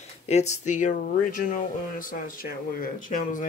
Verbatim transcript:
It's the original Uniscience channel. Look at that channel's name.